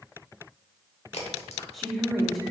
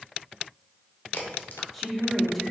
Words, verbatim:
Cheering